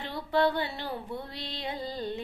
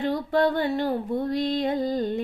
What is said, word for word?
ರೂಪವನ್ನು ಭುವಿಯಲ್ಲಿ